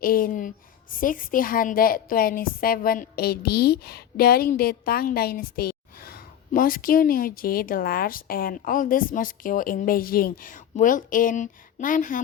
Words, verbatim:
in six twenty-seven A D during the Tang Dynasty. Mosque Niujie, the largest and oldest mosque in Beijing, built in nine hundred